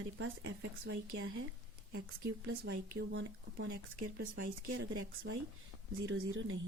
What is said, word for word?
हमारे पास F x Y क्या है, x cube plus Y cube upon x square plus Y square, अगर x Y zero zero नहीं